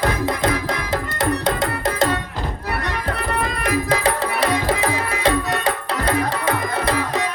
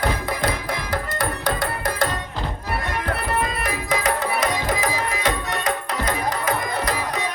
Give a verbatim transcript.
(no speech)